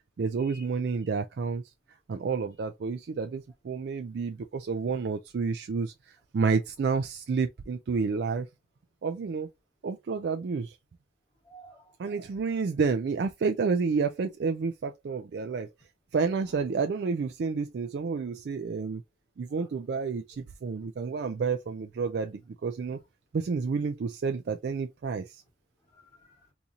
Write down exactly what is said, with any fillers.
There's always money in their account and all of that. But you see that these people, maybe because of one or two issues, might now slip into a life of, you know, of drug abuse. And it ruins them. It affects, I would say, it affects every factor of their life. Financially, I don't know if you've seen this thing. Somebody will say, um, if you want to buy a cheap phone, you can go and buy from a drug addict because, you know, person is willing to sell it at any price.